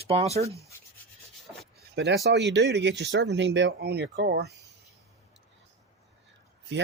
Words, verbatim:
sponsored. But that's all you do to get your serpentine belt on your car.